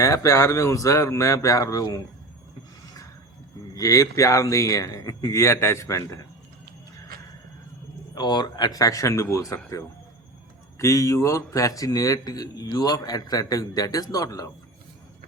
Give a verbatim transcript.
मैं प्यार में हूँ सर, मैं प्यार में हूँ। ये प्यार नहीं है, ये अटैचमेंट है और अट्रैक्शन भी बोल सकते हो कि you are fascinate, you are attractive, that is not love.